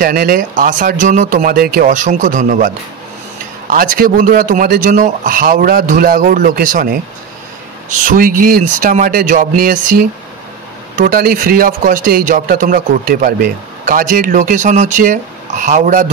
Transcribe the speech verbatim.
চ্যানেলে আসার জন্য তোমাদেরকে অসংখ্য ধন্যবাদ। আজকে বন্ধুরা তোমাদের জন্য হাওড়া ধুলাগড় লোকেশনে সুইগি ইনস্টামার্টে জব নিয়ে এসেছি। টোটালি ফ্রি অফ কস্টে এই জবটা তোমরা করতে পারবে। কাজের লোকেশন হচ্ছে হাওড়া